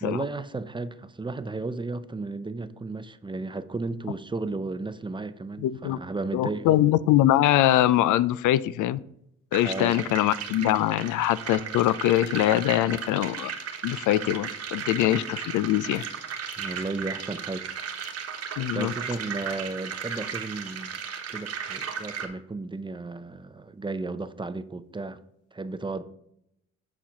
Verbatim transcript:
والله احسن حاجه، اصل الواحد هيعوز ايه اكتر من الدنيا تكون ماشيه، يعني هتكون انتوا والشغل والناس اللي معايا كمان، فهبقى متضايق. وخصوصا الناس اللي معايا مع- دفعتي، فاهم؟ فايش تاني اه. كانوا معايا في الجامعة يعني، حتى التراكية في العيادة يعني كانوا دفعتي برضه، فالدنيا قشطة في اللذيذ يعني. والله دي احسن حاجه. انت اساسا بالظبط. آه، بتحب اساسا كده في وقت لما يكون الدنيا جايه وضغط عليك وبتاع، تحب تقعد